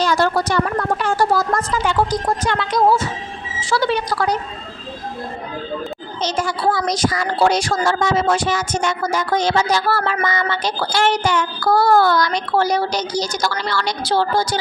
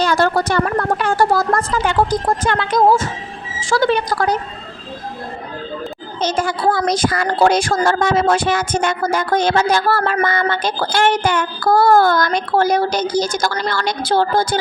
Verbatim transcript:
আদর করছে। আমার মামুটা এত বদমাস না, দেখো কি করছে আমাকে, ও শুধু বিরক্ত করে। এই দেখো আমি স্নান করে সুন্দরভাবে বসে আছি, দেখো দেখো এবার দেখো আমার মা আমাকে, এই দেখো আমি কোলে উঠে গিয়েছি, তখন আমি অনেক ছোটো ছিলাম।